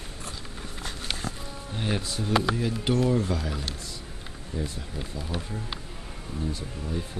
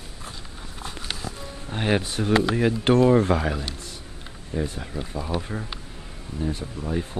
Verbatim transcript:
I absolutely adore violence. There's a revolver, and there's a rifle.